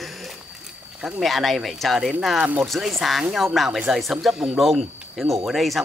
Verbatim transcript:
Các mẹ này phải chờ đến một rưỡi sáng nhá, hôm nào phải rời sớm giấc vùng đùng. Thế ngủ ở đây xong